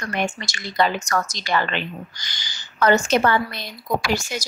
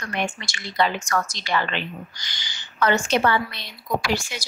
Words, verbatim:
तो मैं इसमें चिली गार्लिक सॉस ही डाल रही हूँ। और उसके बाद मैं इनको फिर से जो